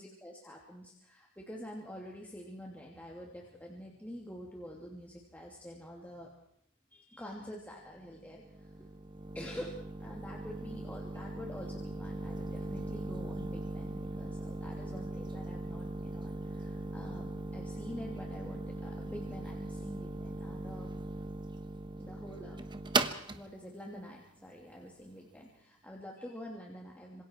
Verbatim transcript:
music fest happens, because I'm already saving on rent, I would definitely go to all the music fest and all the concerts that are held there. And that would be all. That would also be fun. I would definitely go on Big Ben, because uh, that is one place that I've not been on. Um, I've seen it, but I wanted uh, Big Ben. I've seen Big Ben. Uh, the the whole uh, what is it? London Eye. Sorry, I was saying Big Ben. I would love to go in London Eye. I've not